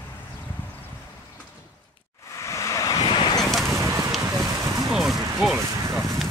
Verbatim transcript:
Može, poleži kako.